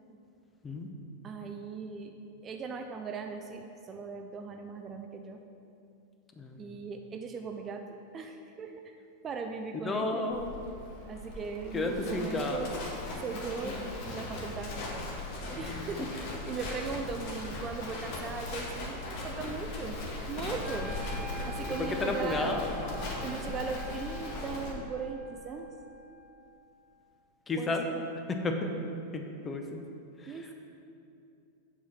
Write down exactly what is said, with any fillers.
¿Mm? Aí, ella no es tan grande, sí, solo es dos años más grande que yo. Ah. Y ella llevó mi gato para vivir con no. ella. Así que... Quédate sin casa. Soy yo y la facultad. Y me pregunto cuándo voy a casar, y falta mucho, mucho. Así que ¿por qué tan apurado? Cuando llegar a los treinta, por ahí quizás. Quizás. ¿Cómo es?